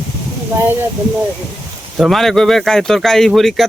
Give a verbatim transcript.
তোমারে কইবে কাই তোর কাই পরীক্ষা